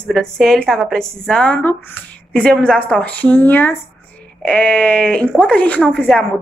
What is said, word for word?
sobrancelha, tava precisando. Fizemos as tortinhas. É, enquanto a gente não fizer a mudança,